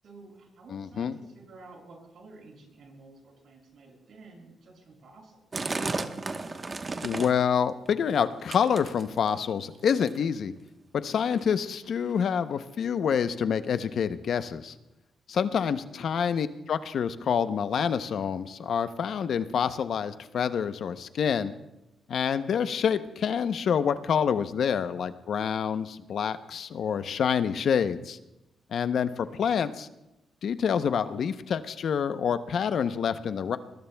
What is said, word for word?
So, how are scientists Hmm. figure out what color ancient animals or plants might have been just from fossils? Well, figuring out color from fossils isn't easy, but scientists do have a few ways to make educated guesses. Sometimes tiny structures called melanosomes are found in fossilized feathers or skin, and their shape can show what color was there, like browns, blacks, or shiny shades. And then for plants, details about leaf texture or patterns left in the rock